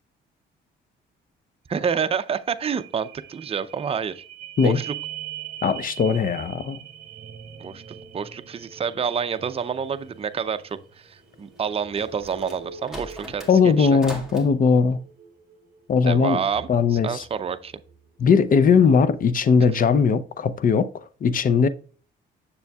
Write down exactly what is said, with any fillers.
Mantıklı bir cevap ama hayır. Ne? Boşluk. Al işte o ne ya? Boşluk. Boşluk fiziksel bir alan ya da zaman olabilir. Ne kadar çok alan ya da zaman alırsan boşluğun O kendisi da doğru. genişler. O da doğru. O zaman Devam. Sen bendeyiz. sor bakayım. Bir evim var. İçinde cam yok. Kapı yok. İçinde